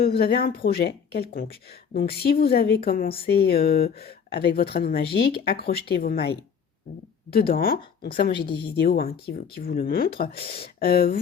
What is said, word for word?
vous avez un projet quelconque. Donc si vous avez commencé euh, avec votre anneau magique, accrochez vos mailles dedans. Donc ça, moi j'ai des vidéos hein, qui, qui vous le montrent. Euh, vous